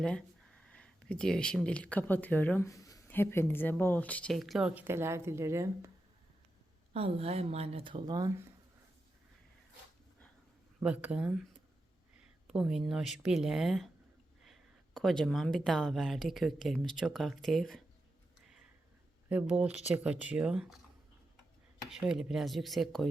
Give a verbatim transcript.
Videoyu şimdilik kapatıyorum. Hepinize bol çiçekli orkideler dilerim. Allah'a emanet olun. Bakın, bu minnoş bile kocaman bir dal verdi. Köklerimiz çok aktif ve bol çiçek açıyor. Şöyle biraz yüksek koyuyorum.